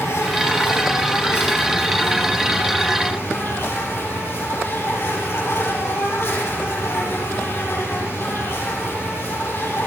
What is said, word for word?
(no speech)